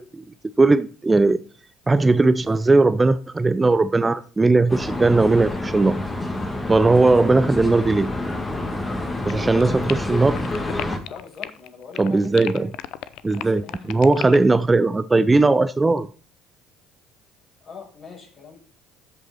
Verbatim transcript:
تتولد يعني ما حدش بيتولد شبه ازاي، وربنا خلقنا وربنا عارف مين اللي هيخش الجنة ومين اللي هيخش النار. ما هو ربنا خلق النار دي ليه؟ مش عشان الناس هتخش النار؟ لا بالظبط، ما انا بقول طب لك ازاي بقى؟ ازاي؟ ما هو خلقنا وخلقنا طيبين او اشرار. اه ماشي كلام